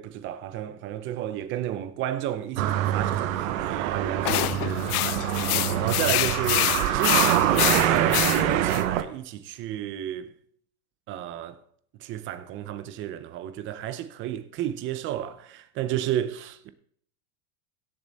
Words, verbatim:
不知道，好像好像最后也跟着我们观众一起发起。然后再来就是一起去呃去反攻他们这些人的话，我觉得还是可以可以接受了，但就是